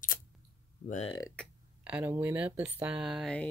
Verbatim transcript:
Look, I done went up a size.